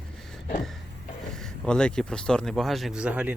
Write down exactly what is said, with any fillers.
Великий просторний багажник, взагалі